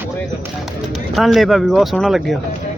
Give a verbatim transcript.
ਥਣ ਲੇਵਾ ਵੀ ਬਹੁਤ ਸੋਹਣਾ ਲੱਗਿਆ।